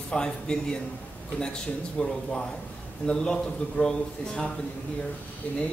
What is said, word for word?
five billion connections worldwide, and a lot of the growth is happening here in Asia.